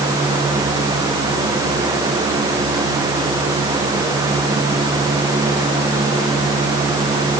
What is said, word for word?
(no speech)